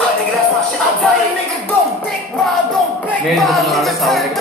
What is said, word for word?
Ngayon, gusto namin sa